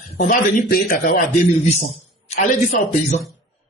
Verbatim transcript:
On va venir payer cacao à deux mille huit cents. Allez dire ça aux paysans.